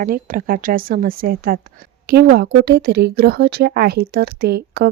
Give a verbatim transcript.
अनेक प्रकारच्या समस्या येतात किंवा कुठेतरी ग्रह जे आहे तर ते कम